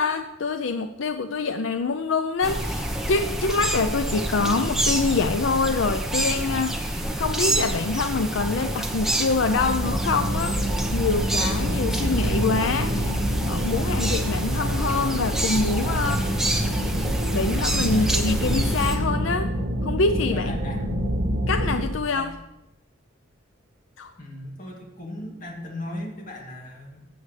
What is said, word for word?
Tôi thì mục tiêu của tôi dạo này mông lung lắm. Trước, trước mắt là tôi chỉ có mục tiêu như vậy thôi. Rồi tôi đang không biết là bản thân mình còn lên đặt mục tiêu vào đâu nữa không á. Nhiều cái, nhiều suy nghĩ quá. Muốn hoàn thiện bản thân hơn và cùng muốn uh, bản thân mình đi xa hơn á. Không biết thì bạn cách nào cho tôi không? Ừ, tôi cũng đang tính nói với bạn là